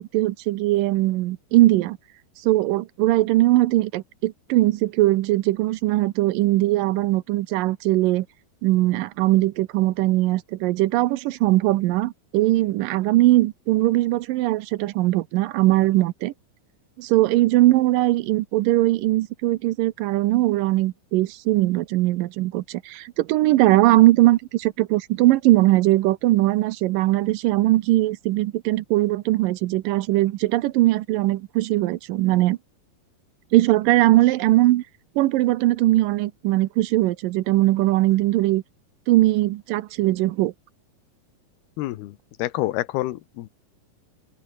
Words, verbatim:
ব্যক্তি হচ্ছে গিয়ে উম, ইন্ডিয়া। সো ওরা এটা নিয়েও হয়তো এক- একটু ইনসিকিউর যে যে কোনো সময় হয়তো ইন্ডিয়া আবার নতুন চাল চেলে উম, আওয়ামী লীগকে ক্ষমতায় নিয়ে আসতে পারে, যেটা অবশ্য সম্ভব না। এই আগামী পনেরো বিশ বছরে আর সেটা সম্ভব না আমার মতে। সো এই জন্য ওরা এই ইন- ওদের ওই ইনসিকিউরিটিজ এর কারণে ওরা অনেক বেশি নির্বাচন নির্বাচন করছে। তো তুমি দাঁড়াও, আমি তোমাকে কিছু একটা প্রশ্ন, তোমার কি মনে হয় যে গত নয় মাসে বাংলাদেশে এমন কি সিগনিফিকেন্ট পরিবর্তন হয়েছে যেটা আসলে যেটাতে তুমি আসলে অনেক খুশি হয়েছো? মানে এই সরকারের আমলে এমন কোন পরিবর্তনে তুমি অনেক মানে খুশি হয়েছো, যেটা মনে করো অনেকদিন ধরেই তুমি চাচ্ছিলে যে হোক? হুম হুম। দেখো এখন